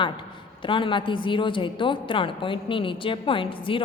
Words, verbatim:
આઠ ત્રણમાંથી ઝીરો જાય તો ત્રણ પોઈન્ટની નીચે પોઈન્ટ ઝીરો